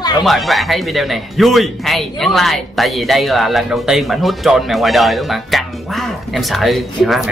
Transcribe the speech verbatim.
Đúng rồi, các bạn thấy video này vui, hay, nhấn like. Tại vì đây là lần đầu tiên mà anh hút troll mèo ngoài đời đúng không ạ? Căng quá, em sợ quá.